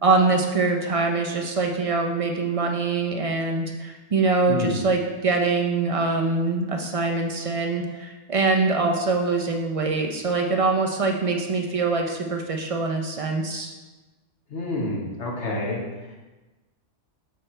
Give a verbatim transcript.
on this period of time is just like, you know, making money and, you know, just Mm. like getting um assignments in and also losing weight. So like it almost like makes me feel like superficial in a sense. Hmm, okay.